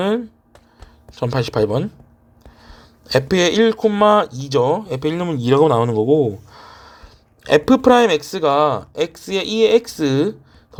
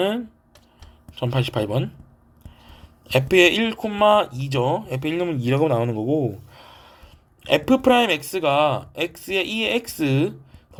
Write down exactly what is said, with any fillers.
천팔십팔 번. F의 일, 이죠. F의 일 놈은 이라고 나오는 거고, F 프라임 X가 X의 이의 X